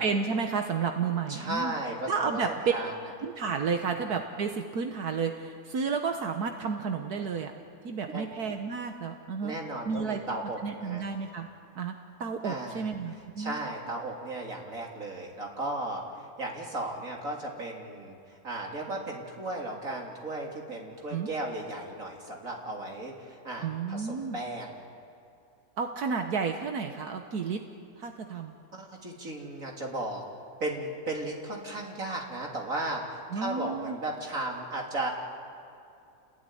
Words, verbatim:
เป็นใช่ไหมคะ สำหรับมือใหม่? ใชอื่ ม ถ้าเอาแบบ เบสิก พื้นฐานเลยค่ะ ถ้าแบบ เบสิก พื้นฐานเลย ซื้อแล้วก็สามารถทำขนมได้เลยอะ ที่แบบแนไม่่ แพงมากอะ อะฮะ แน่นอนมีอต้องะไรทมีเตี่าพอจะแนะนอบนะคำไรับ ด้ไหมคะ? อะฮะ เตาออา บใช่ไหมคะ? อืใช่ ม เตาอบเนี่ยอย่างแรกเลย แล้วก็อย่างที่ สอง เนี่ยก็จะเป็น อ่า เรียกว่าเป็นถ้วยแล้วกัน ถ้วยที่เป็นถ้วอืม ยแก้วใหญ่ ๆ หน่อย สำหรับเอาไว้ อ่า อืผสมแป้ม ง เอาขนาดใหญ่แค่ไหนคะ? เอากี่ลิตร ถ้าจะทำ? เออ จริง ๆ อยากจะบอกเป็น เป็นลิตรค่อนข้างยากนะ แต่ว่าอ๋ถ้าบอกเหมือนอ แบบชามอาจจะ